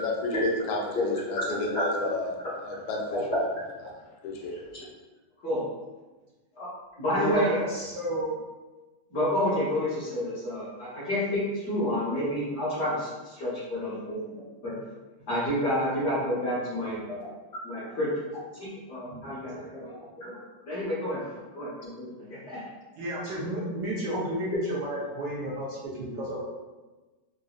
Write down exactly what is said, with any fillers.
I appreciate the conversation. I think it was uh, beneficial. I appreciate it. Cool. Uh, by the way, so but what would you what would you say this? Uh, I, I can't speak too long. Maybe I'll try to s- stretch for another thirty minutes. But I do got I do got to go back to my uh, my crit- critique of how you guys are doing. But anyway, go ahead. Go ahead. Feel free to say. Yeah, I'm saying mute, mute your mute your mic when you're not speaking because of